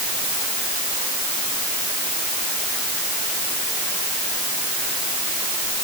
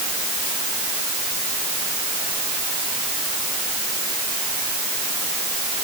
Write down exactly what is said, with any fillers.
(no speech)